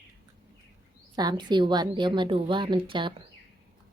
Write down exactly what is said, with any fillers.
สามสี่วันเดี๋ยวมาดูว่ามันจะ